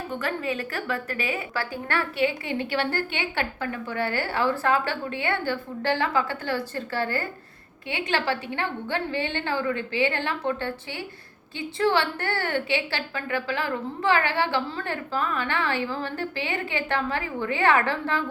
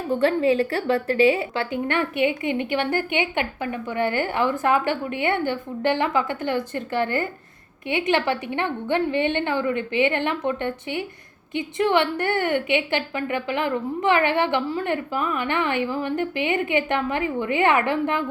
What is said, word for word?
குகன்வேலுக்கு birthday பார்த்தீங்கன்னா கேக்கு இன்றைக்கி வந்து கேக் கட் பண்ண போகிறாரு. அவர் சாப்பிடக்கூடிய அந்த ஃபுட்டெல்லாம் பக்கத்தில் வச்சுருக்காரு. கேக்கில் பார்த்தீங்கன்னா குகன்வேலுன்னு அவருடைய பேரெல்லாம் போட்டாச்சு. கிச்சு வந்து கேக் கட் பண்ணுறப்பெல்லாம் ரொம்ப அழகாக கம்முன்னு இருப்பான். ஆனால் இவன் வந்து பேருக்கு ஏற்ற மாதிரி ஒரே அடம் தான்.